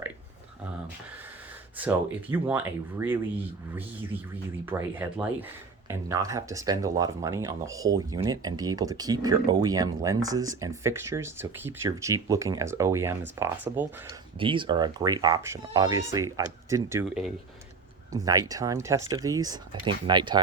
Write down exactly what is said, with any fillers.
bright. Um, so if you want a really, really, really bright headlight and not have to spend a lot of money on the whole unit and be able to keep your O E M lenses and fixtures, so keeps your Jeep looking as O E M as possible, these are a great option. Obviously, I didn't do a nighttime test of these. I think nighttime